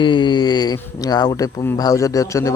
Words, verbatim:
ଆଉ ଗୋଟେ ଭାଉଜ ଦେଉଛନ୍ତି